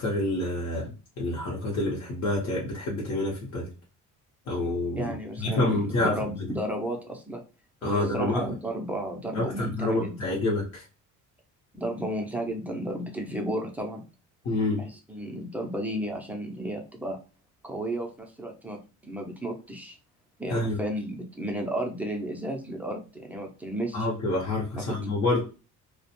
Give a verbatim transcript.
أكتر ال- الحركات اللي بتحبها تع- بتحب تعملها في البدل، أو يعني بتفهم مثلا ممتعة في ضرب البدل؟ ضربات قصدك. اه، يعني بصراحة ضربات. ضربة ضربة أكتر ممتعة ضربة جدا. بتعجبك؟ ضربة ممتعة جدا ضربة الفيبورا طبعا. مم. بحس إن الضربة دي عشان هي بتبقى قوية وفي نفس الوقت ما, بت... ما بتنطش. هي أيوة. حرفيا بت... من الأرض للإزاز للأرض، يعني ما اه، بتلمسش. بتبقى حركة ما بت... صعبة برضه.